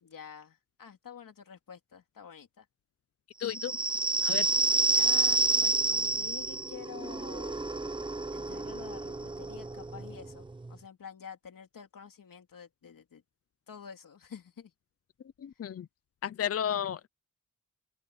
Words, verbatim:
Ya. Ah, está buena tu respuesta, está bonita. ¿Y tú, y tú? A ver. Ah, pues como te dije que quiero entrar a la repostería capaz y eso. O sea, en plan ya tener todo el conocimiento de, de, de- de todo eso. Ujú. Hacerlo